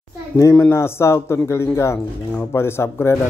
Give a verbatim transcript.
Ini menasau Tun Gelinggang. Jangan lupa di subscribe dan